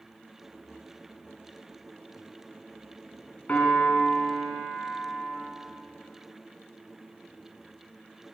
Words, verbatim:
(no speech)